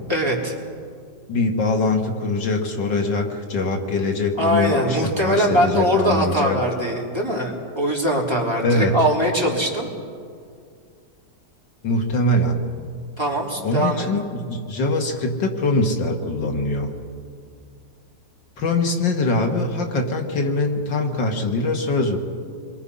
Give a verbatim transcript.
Evet. Bir bağlantı kuracak, soracak, cevap gelecek. Onu Aynen. şey Muhtemelen ben de bahsedecek, orada hata anlayacak. verdi, değil mi? O yüzden hata verdi. Direkt Evet. almaya çalıştım. Muhtemelen. Tamam, Onun devam et. için JavaScript'te promise'ler kullanılıyor. Promise nedir abi? Hakikaten kelimenin tam karşılığıyla söz